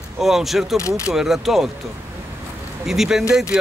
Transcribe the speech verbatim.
o a un certo punto verrà tolto. I dipendenti